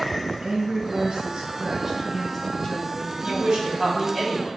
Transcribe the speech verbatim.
Angry voices clashed against each other in the You wish to copy any